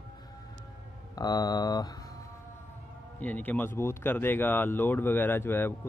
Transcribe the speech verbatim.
आ, यानी कि मजबूत कर देगा, लोड वगैरह जो है